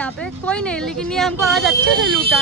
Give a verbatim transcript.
यहाँ पे कोई नहीं, लेकिन ये हमको आज अच्छे से लूटा।